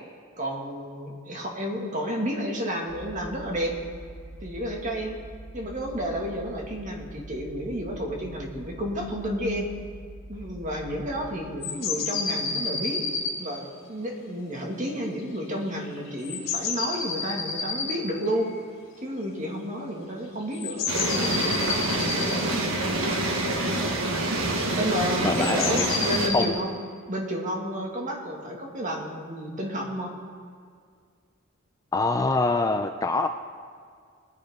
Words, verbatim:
còn họ em còn em biết là em sẽ làm em làm rất là đẹp thì chị có thể cho em, nhưng mà cái vấn đề là bây giờ nó là chuyên ngành, chị chị những cái gì nó thuộc về chuyên ngành thì chị phải cung cấp thông tin với em, và những cái đó thì những người trong ngành nó đều biết, và thậm chí nha, những người trong ngành mà chị phải nói với người ta thì người ta mới biết được luôn, chứ người chị không nói thì người ta cũng không biết được. Nên là bên, bên, trường ông, bên trường ông có bắt phải có cái bằng tin học không? À, có.